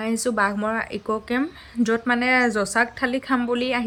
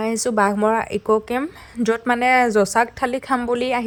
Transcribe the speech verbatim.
আহিছোঁ বাঘমৰা ইক' কেম্প, য'ত মানে জচাক থালি খাম বুলি আহি